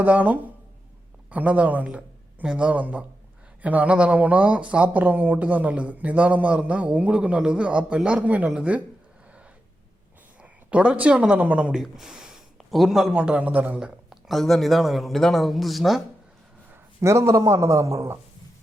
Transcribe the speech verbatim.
அன்னதானம் அன்னதானம் இல்லை, நிதானம் தான். ஏன்னா அன்னதானம் போனால் சாப்பிட்றவங்க மட்டும்தான் நல்லது. நிதானமாக இருந்தால் உங்களுக்கு நல்லது, அப்போ எல்லாருக்குமே நல்லது. தொடர்ச்சியாக அன்னதானம் பண்ண முடியும். ஒரு நாள் பண்ணுற அன்னதானம் இல்லை, அதுக்கு தான் நிதானம் வேணும். நிதானம் இருந்துச்சுன்னா நிரந்தரமாக அன்னதானம் பண்ணலாம்.